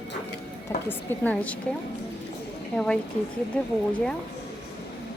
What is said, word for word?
Такі спіднички. Вайкікі дивує.